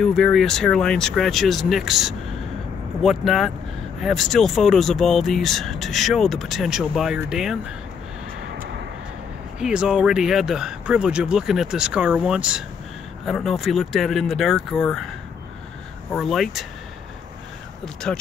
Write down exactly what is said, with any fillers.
various hairline scratches, nicks, whatnot. I have still photos of all these to show the potential buyer, Dan. He has already had the privilege of looking at this car once. I don't know if he looked at it in the dark or or light. Little touch